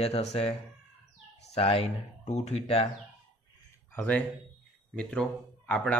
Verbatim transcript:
થશે sine two theta. હવે મિત્રો આપણા